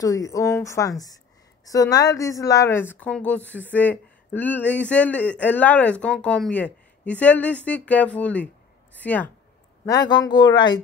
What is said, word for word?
to his own fans. So now this Lawrence come go to say, he say Lawrence come come here. He say listen carefully. See am. Now I can go right.